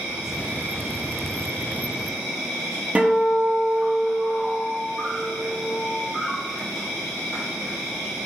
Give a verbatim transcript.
(no speech)